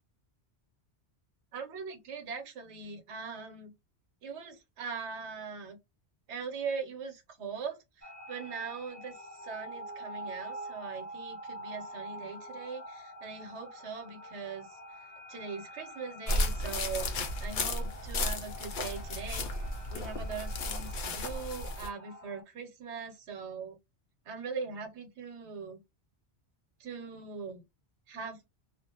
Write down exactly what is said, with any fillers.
I'm really good actually. Um, it was uh earlier it was cold, but now the sun is coming out, so I think it could be a sunny day today, and I hope so because today is Christmas Day, so I hope to have a good day today. We have a lot of things to do uh, before Christmas, so I'm really happy to to have